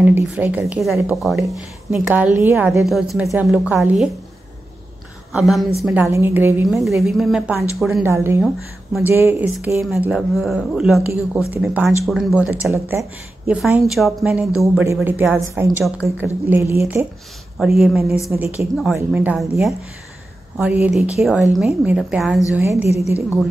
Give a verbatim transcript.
मैंने deep fry करके सारे पकौड़े निकाल लिए, आधे तो इसमें से हम लोग खा लिए। अब हम इसमें डालेंगे ग्रेवी में। ग्रेवी में मैं पांच फोड़न डाल रही हूँ। मुझे इसके मतलब लौकी के कोफ्ते में पांच फोड़न बहुत अच्छा लगता है। ये फाइन चॉप मैंने दो बड़े बड़े प्याज फाइन चॉप कर, कर ले लिए थे और ये मैंने इसमें देखिए ऑयल में डाल दिया है। और ये देखिए ऑयल में मेरा प्याज जो है धीरे धीरे गोल्डन